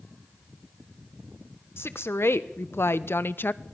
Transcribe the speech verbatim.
Six or eight, replied Johnny Chuck.